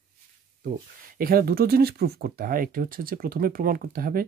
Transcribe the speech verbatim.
তো এখানে দুটো জিনিস প্রুফ করতে হয়। একটি হচ্ছে যে প্রথমে প্রমাণ করতে হবে